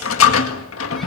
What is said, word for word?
(no speech)